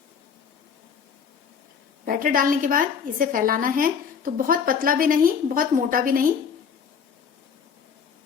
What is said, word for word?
Batter डालने के बाद इसे फैलाना है, तो बहुत पतला भी नहीं, बहुत मोटा भी नहीं।